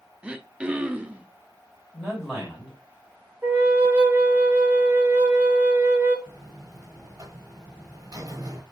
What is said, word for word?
Ned Land.